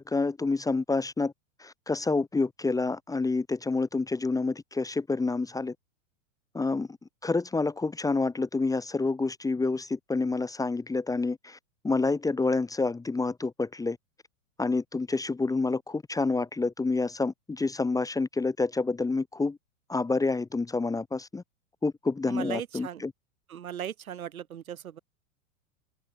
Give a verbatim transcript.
का तुम्ही संभाषणात कसा उपयोग केला आणि त्याच्यामुळे तुमच्या जीवनामध्ये कसे परिणाम झालेत? अ, खरंच मला खूप छान वाटलं तुम्ही ह्या सर्व गोष्टी व्यवस्थितपणे मला सांगितल्यात आणि मलाही त्या डोळ्यांचं अगदी महत्त्व पटलंय आणि तुमच्याशी बोलून मला खूप छान वाटलं. तुम्ही असं जे संभाषण केलं त्याच्याबद्दल मी खूप आभारी आहे तुमचा मनापासून. खूप खूप धन्यवाद मलाही छान तुमचे. मलाही छान वाटलं तुमच्यासोबत.